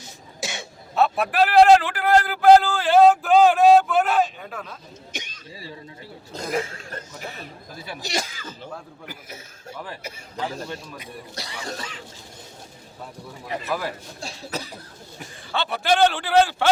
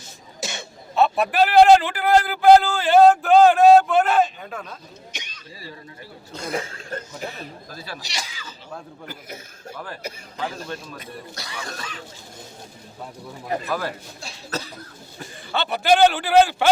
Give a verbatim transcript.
ఆ పద్నాలుగు వేల నూట ఇరవై ఐదు రూపాయలు ఏం తోడే పోనే ఏంటోనా బాబాయ్ బాబాయ్ ఆ పద్నాలుగు వేల నూట ఇరవై ఐదు